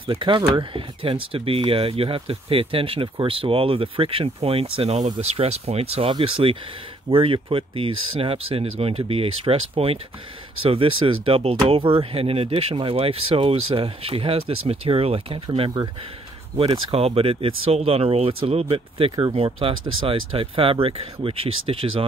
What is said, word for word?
The cover tends to be, uh, you have to pay attention, of course, to all of the friction points and all of the stress points. So obviously, where you put these snaps in is going to be a stress point. So this is doubled over, and in addition, my wife sews, uh, she has this material, I can't remember what it's called, but it, it's sold on a roll. It's a little bit thicker, more plasticized type fabric, which she stitches on.